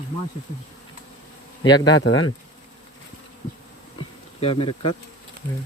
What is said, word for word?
एकदा हातात ना कॅमेरा कर